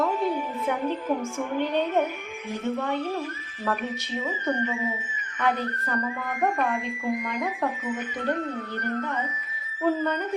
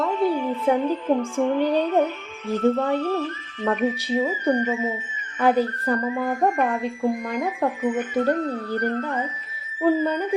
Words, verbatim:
வாழ்வில் சந்திக்கும் சூழ்நிலைகள் எதுவாயினும் மகிழ்ச்சியோ துன்பமோ அதை சமமாக பாவிக்கும் மனப்பக்குவத்துடன் நீ இருந்தால் உன் மனது